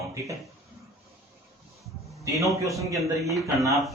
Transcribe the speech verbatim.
ठीक है, तीनों क्वेश्चन के अंदर यही करना।